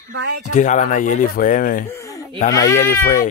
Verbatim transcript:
Que a la Nayeli fue, me. La Nayeli fue.